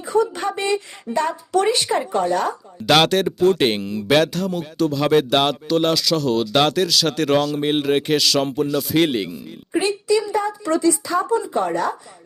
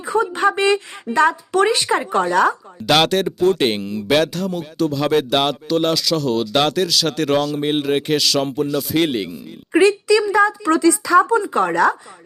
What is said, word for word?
নিখুঁতভাবে দাঁত পরিষ্কার করা, দাঁতের পুটিং, ব্যথামুক্তভাবে দাঁত তোলা সহ দাঁতের সাথে রং মিল রেখে সম্পূর্ণ ফিলিং, কৃত্রিম দাঁত প্রতিস্থাপন করা,